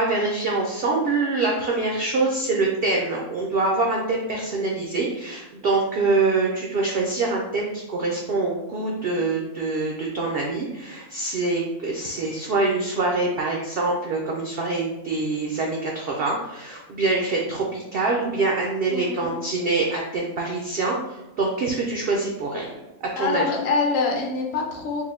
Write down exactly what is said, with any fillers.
Vérifier ensemble. La première chose, c'est le thème. On doit avoir un thème personnalisé. Donc, euh, tu dois choisir un thème qui correspond au goût de, de, de ton ami. C'est, c'est soit une soirée, par exemple, comme une soirée des années quatre-vingts, ou bien une fête tropicale, ou bien un élégant dîner à thème parisien. Donc, qu'est-ce que tu choisis pour elle, à ton avis? Alors, elle, elle n'est pas trop